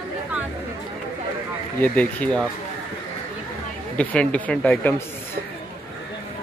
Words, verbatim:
ये देखिए आप डिफरेंट डिफरेंट आइटम्स